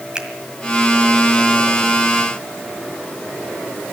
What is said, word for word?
(no speech)